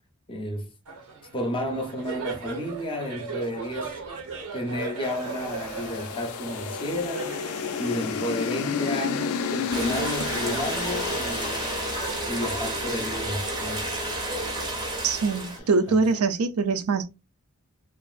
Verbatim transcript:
eh, formar o no formar una familia, dentro de diez tener ya una libertad financiera y dentro de veinte años pensionarme, jubilarme y, y viajar por el mundo. Sí. ¿Tú, tú eres así? ¿Tú eres más